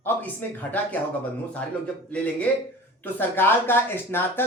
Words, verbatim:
अब इसमें घटा क्या होगा बंधुओं, सारे लोग जब ले लेंगे तो सरकार का स्नातक